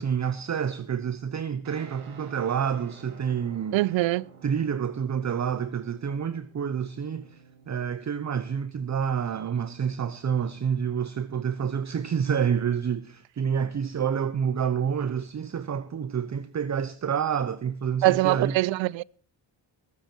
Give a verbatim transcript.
assim, acesso, quer dizer, você tem trem para tudo quanto é lado, você tem uhum. trilha para tudo quanto é lado, quer dizer, tem um monte de coisa assim, é, que eu imagino que dá uma sensação assim de você poder fazer o que você quiser, em vez de que nem aqui você olha um lugar longe assim, você fala, puta, eu tenho que pegar a estrada, tenho que fazer isso. Fazer um planejamento.